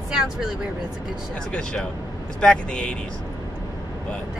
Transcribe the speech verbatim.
Sounds really weird, but it's a good show. It's a good show. It's back in the eighties, but